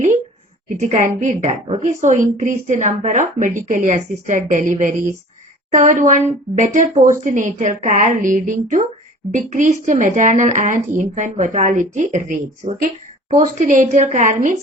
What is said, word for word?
it can be done. Okay, so increased number of medically assisted deliveries. Third one, better postnatal care leading to decreased maternal and infant mortality rates. Okay, postnatal care means